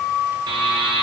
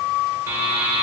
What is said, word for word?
(no speech)